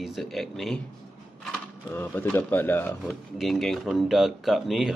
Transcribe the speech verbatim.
The egg ni. Uh, lepas tu dapatlah geng-geng Honda Cup ni.